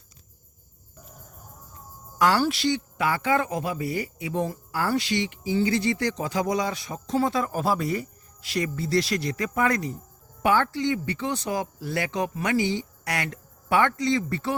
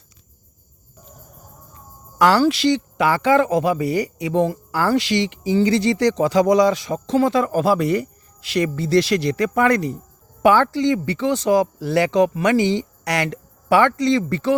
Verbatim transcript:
আংশিক টাকার অভাবে এবং আংশিক ইংরেজিতে কথা বলার সক্ষমতার অভাবে সে বিদেশে যেতে পারেনি। Partly because of lack of money and partly because